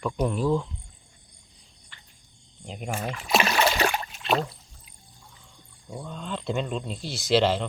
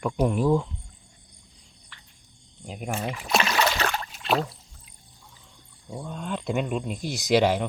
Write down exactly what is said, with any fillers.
ปลากุ้งอยู่เนี่ยพี่น้องเอ้ยโอ้ว้าแต่มันหลุดนี่คือเสียดายเนาะ